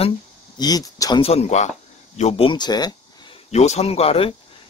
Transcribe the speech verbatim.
이 전선과 요 몸체, 요 선과를